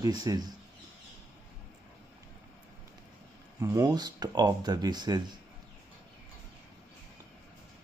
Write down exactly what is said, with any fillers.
Wishes. Most of the wishes